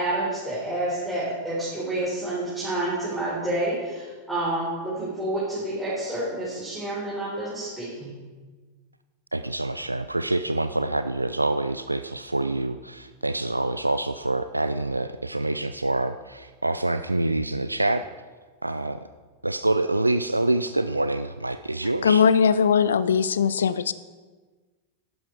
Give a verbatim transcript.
Adams that adds that extra ray of sunshine to my day. Um, looking forward to the excerpt. This is Sharon, and I'm done speaking. Thank you so much, Sharon. Appreciate you. Wonderful to have you here as always. Grateful for you. Thanks as always also for adding the information for our offline communities in the chat. Uh, let's go to Elise. Elise, good morning. Mike is yours. Good morning, everyone. Elise in the San Francisco.